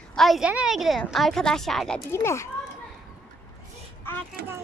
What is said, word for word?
O yüzden eve gidelim arkadaşlarla, değil mi? Arkadaşlar.